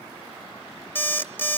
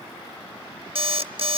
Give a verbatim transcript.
(no speech)